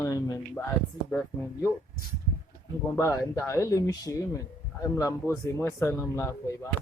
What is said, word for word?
men bâti bœuf men yo nous combat nta relé monsieur men me la me poser moi seul me la faire